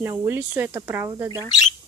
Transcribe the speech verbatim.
на улицу, это правда, да.